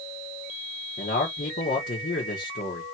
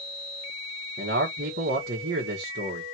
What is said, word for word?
And our people ought to hear this story.